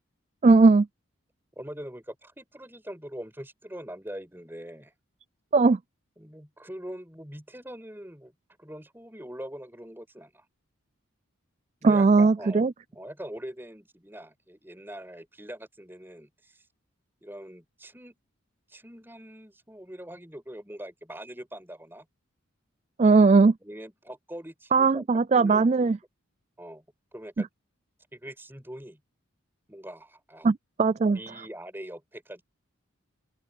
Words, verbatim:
음음. 얼마 전에 보니까 팔이 부러질 정도로 엄청 시끄러운 남자아이던데 어. 뭐 그런 뭐 밑에서는 뭐 그런 소음이 올라오거나 그런 거진 않아. 근데 약간 아 그래? 어 어 약간 오래된 집이나 예 옛날 빌라 같은 데는 이런 층 층간 소음이라고 하긴 좀 그래요. 뭔가 이렇게 마늘을 빤다거나 음음음. 아니면 벽걸이 아 TV가 딱 맞아. 꽂혀 있고 마늘. 어 그러면 약간 이 그 진동이 뭔가 아 아 맞아, 맞아. 위아래 옆에까지